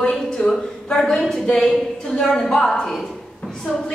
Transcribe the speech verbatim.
Going to, we're going today to learn about it. So please